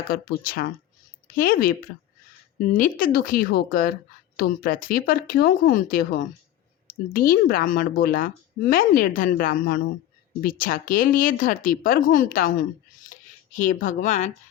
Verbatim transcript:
कर पूछा, हे विप्र, नित्य दुखी होकर तुम पृथ्वी पर क्यों घूमते हो? दीन ब्राह्मण बोला, मैं निर्धन ब्राह्मण हूँ, भिक्षा के लिए धरती पर घूमता हूँ। हे भगवान,